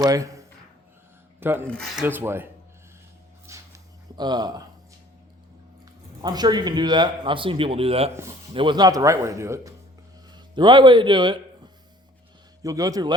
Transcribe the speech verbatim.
way, cutting this way. Uh, I'm sure you can do that. I've seen people do that. It was not the right way to do it. The right way to do it, you'll go through